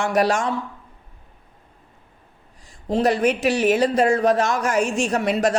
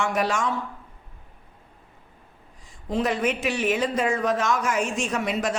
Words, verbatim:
வாங்கலாம். உங்கள் வீட்டில் எழுந்தருள்வதாக ஐதீகம் என்பதால்